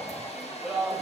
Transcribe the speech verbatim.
(no speech)